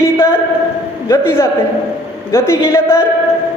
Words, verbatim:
तर गती जाते, गती गेले तर